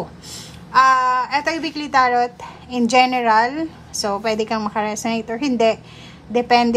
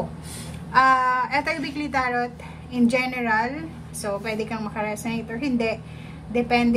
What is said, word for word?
Uh, ito yung weekly tarot in general. So, pwede kang makaresonate or hindi. Depende